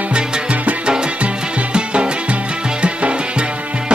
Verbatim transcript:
(no speech)